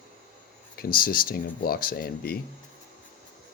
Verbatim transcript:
consisting of blocks A and B.